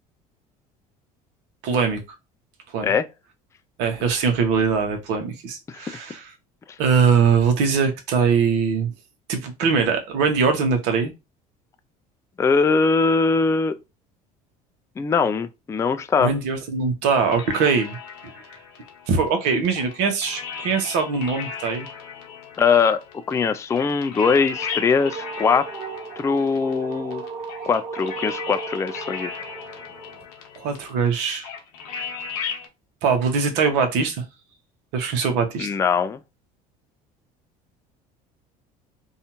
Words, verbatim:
Polémico. Polémico. É? É, eles tinham rivalidade, é polémico isso. Uh, vou dizer que está aí. Tipo, primeiro, Randy Orton deve estar aí. Uh, não, não está. Randy Orton não está, ok. Fo- ok, imagina, conheces, conheces algum nome que está aí? Uh, eu conheço um, dois, três, quatro. Quatro, eu conheço quatro gajos que estão aqui. Quatro gajos. Pá, vou dizer que está aí o Batista. Deves conhecer o Batista. Não.